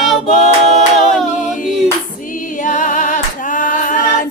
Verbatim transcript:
Boni siata